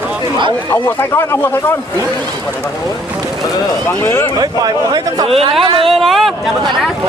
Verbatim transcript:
เอาเอาหัวใส่ก้อนเอาหัวใส่ก้อนวางมือเฮ้ยปล่อยมือเฮ้ยต้องสองมือนะมือนะอย่ามาก่อนนะ